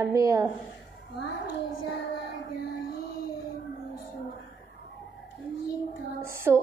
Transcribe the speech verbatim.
Wheel. So